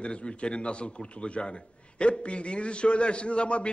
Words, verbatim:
ülkenin nasıl kurtulacağını. Hep bildiğinizi söylersiniz ama